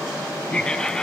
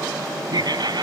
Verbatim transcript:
(no speech)